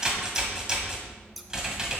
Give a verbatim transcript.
(no speech)